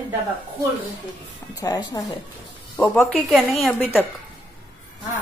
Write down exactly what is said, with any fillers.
डब्बा खोल रही थी। अच्छा ऐसा है, वो पकी क्या नहीं अभी तक?